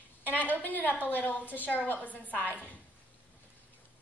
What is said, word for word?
and I opened it up a little to show her what was inside.